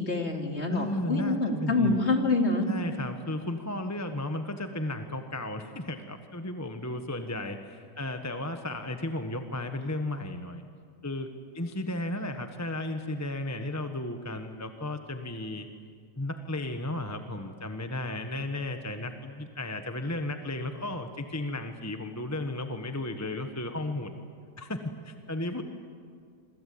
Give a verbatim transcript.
แดง อย่างเงี้ยเหรอ? อืม อุ๊ย น่าจหนัะงเกเป็น่าสี มากเลยนะ ใช่ครับ คือคุณพ่อเลือกเนาะ มันก็จะเป็นหนังเก่า ๆ นี่แหละครับ เท่าที่ผมดูส่วนใหญ่ เอ่อ แต่ว่า ส ไอ้ที่ผมยกมาเป็นเรื่องใหม่หน่อย คืออินซีแดงนั่นแหละครับ ใช่แล้ว อินซีแดงเนี่ยที่เราดูกัน แล้วก็จะมีนักเลงหรือเปล่าครับ ผมจำไม่ได้ แน่ แน่ใจนัก อ อาจจะเป็นเรื่องนักเลง แล้วก็ อ้อ จริง ๆ หนังผีผมดูเรื่องหนึ่งแล้วผมไม่ดูอีกเลย ก็คือห้องหมุด อันนี้ พ